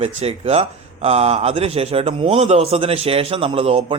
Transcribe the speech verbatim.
വെച്ചേക്കുക. അതിന് ശേഷമായിട്ട് മൂന്ന് ദിവസത്തിന് ശേഷം നമ്മളിത് ഓപ്പൺ